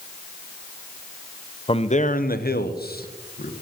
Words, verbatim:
From there in the hills,